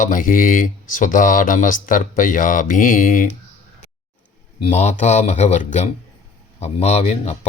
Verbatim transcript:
महे स्वदा नमस्तर्पयामि. மாதாமக வர்க்கம், அம்மாவின் அப்பா